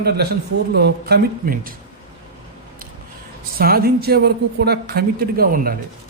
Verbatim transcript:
Lesson ఫోర్లో commitment, సాధించే వరకు కూడా కమిటెడ్గా ఉండాలి.